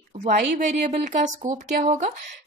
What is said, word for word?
y variable का scope क्या होगा,